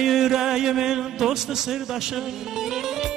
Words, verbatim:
Yüreğimin dostu sırdaşım